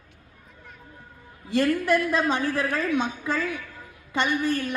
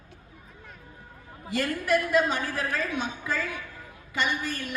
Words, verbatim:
எந்தெந்த மனிதர்கள் மக்கள் கல்வி